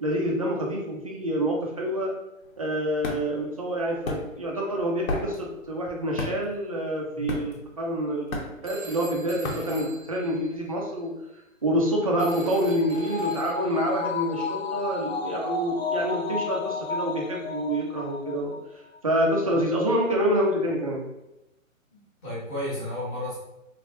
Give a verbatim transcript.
لذيذ، دمه خفيف وفيه مواقف حلوه. آه بس هو يعني يعتبر هو بيحكي قصه واحد نشال في القرن الفات اللي هو في بدايه كان الاحتلال الانجليزي في مصر، وبالصدفه بقى مقاوم للانجليز وتعاون مع واحد من الشرطه يعني وبتمشي بقى القصه كده وبيحب وبيكره وكده، فقصه لذيذه اظن ممكن نعملها ممكن تاني كمان. طيب كويس، انا اول مره